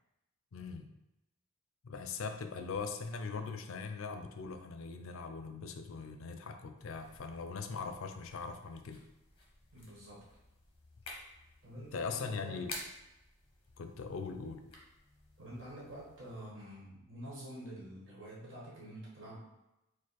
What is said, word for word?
امم بحسها بتبقى اللي هو اصل احنا مش برضه مش طالعين نلعب بطولة، احنا جايين نلعب وننبسط ونضحك وبتاع، فانا لو ناس ما اعرفهاش مش هعرف اعمل كده. بالظبط. طب انت انت اصلا يعني كنت اقول قول. طب انت عندك وقت آم، منظم للهوايات بتاعتك ان انت تلعب؟